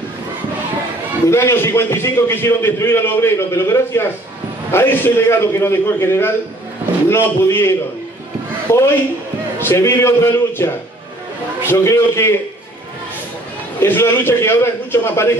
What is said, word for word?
En el año cincuenta y cinco quisieron destruir al obrero, pero gracias a ese legado que nos dejó el general, no pudieron. Hoy se vive otra lucha. Yo creo que es una lucha que ahora es mucho más pareja.